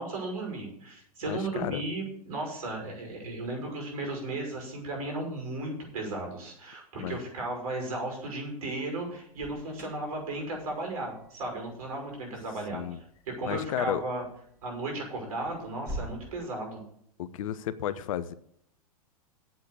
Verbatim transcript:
se eu não dormir. Se eu Mas, não cara, dormir, nossa, é, eu lembro que os primeiros meses, assim, pra mim eram muito pesados, porque eu mas, ficava exausto o dia inteiro e eu não funcionava bem pra trabalhar, sabe? Eu não funcionava muito bem pra trabalhar, sim. porque como eu Mas, cara, ficava à noite acordado, nossa, é muito pesado. o que você pode fazer?